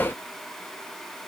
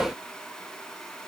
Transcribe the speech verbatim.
(no speech)